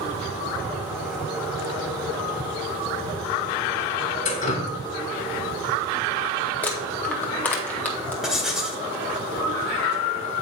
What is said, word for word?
(no speech)